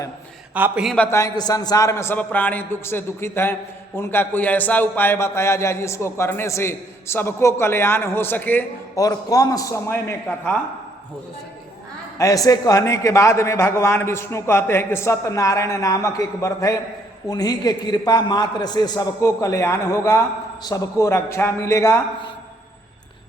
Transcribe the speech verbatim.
आप ही बताएं कि संसार में सब प्राणी दुख से दुखित हैं, उनका कोई ऐसा उपाय बताया जाए जिसको करने से सबको कल्याण हो सके और कम समय में कथा हो सके। ऐसे कहने के बाद में भगवान विष्णु कहते हैं कि सत्यनारायण नामक एक व्रत है, उन्हीं के कृपा मात्र से सबको कल्याण होगा, सबको रक्षा मिलेगा।